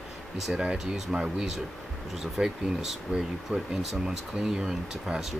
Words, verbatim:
He said I had to use my Weezer, which was a fake penis where you put in someone's clean urine to pass your